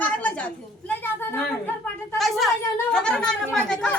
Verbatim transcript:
ले जाते ले जाता ना घर पाटे तक ले जाना हमारा नाम ना पाटे